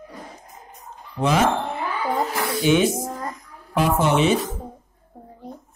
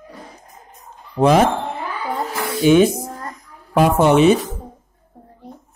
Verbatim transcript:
What is favorite